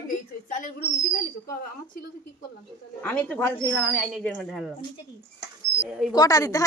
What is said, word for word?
চালের গুঁড়ো মিশিয়ে ফেলিস আমার ছিল তো কি করলাম আমি তো ঘরে ছিলাম আমি আই নিজের মধ্যে ঢাললাম কটা দিতে